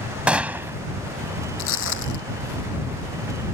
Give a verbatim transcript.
(no speech)